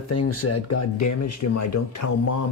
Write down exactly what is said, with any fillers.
Things that got damaged in my Don't Tell Mom